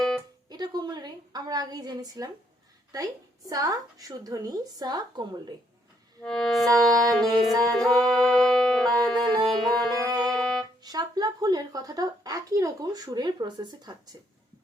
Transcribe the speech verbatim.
এটা কোমল রে, আমরা আগেই জেনেছিলাম, তাই সা শুদ্ধ নি, সা কোমল রে। শাপলা ফুলের কথাটাও একই রকম সুরের প্রসেসে থাকছে।